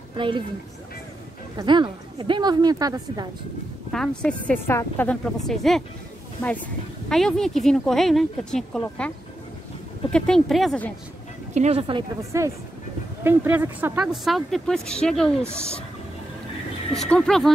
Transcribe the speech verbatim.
pra ele vir. Tá vendo? É bem movimentada a cidade, tá? Não sei se você sabe, tá dando pra vocês ver, mas aí eu vim aqui, vim no correio, né? Que eu tinha que colocar. Porque tem empresa, gente, que nem eu já falei pra vocês, tem empresa que só paga o saldo depois que chega os, os comprovantes.